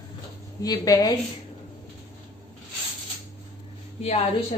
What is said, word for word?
ये बेड, ये आरुष